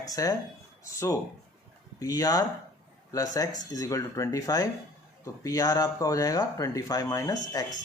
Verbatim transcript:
X है, सो P R plus x is equal to twenty five, तो P R आपका हो जाएगा ट्वेंटी फाइव माइनस एक्स।